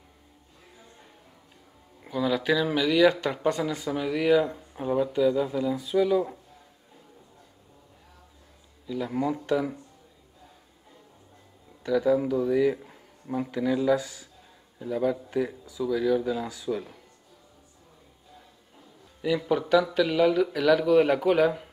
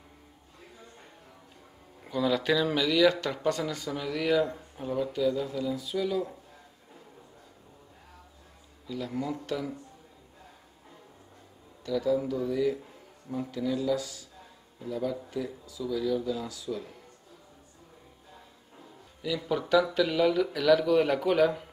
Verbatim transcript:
Cuando las tienen medidas, traspasan esa medida a la parte de atrás del anzuelo y las montan tratando de mantenerlas en la parte superior del anzuelo. Es importante el largo de la cola,